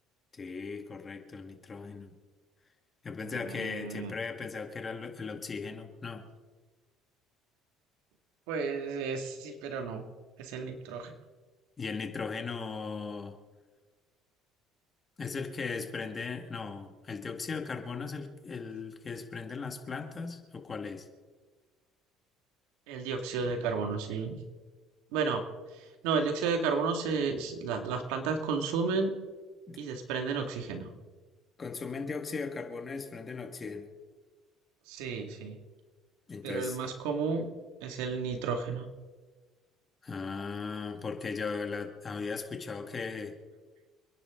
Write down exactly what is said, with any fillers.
Sí, correcto, el nitrógeno. Yo pensaba que, siempre había pensado que era el, el oxígeno. No. Pues sí, pero no, es el nitrógeno. Y el nitrógeno es el que desprende, no, el dióxido de carbono es el, el que desprenden las plantas, ¿o cuál es? El dióxido de carbono, sí. Bueno, no, el dióxido de carbono se, la- las plantas consumen y desprenden oxígeno. Consumen dióxido de carbono y desprenden oxígeno. Sí, sí. Pero el Entonces, más común es el nitrógeno. ah, porque yo la- había escuchado que